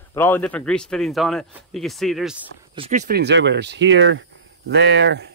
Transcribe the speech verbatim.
but all the different grease fittings on it. You can see there's there's grease fittings everywhere. There's here, there,